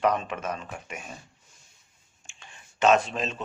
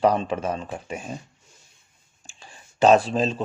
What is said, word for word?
तान प्रदान करते हैं। ताजमहल को